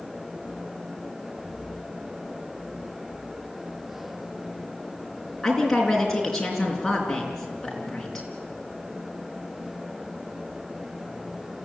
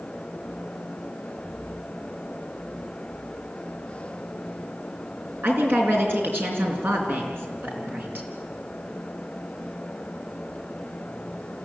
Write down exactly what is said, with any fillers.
I think I'd rather take a chance on the fog bangs, but right.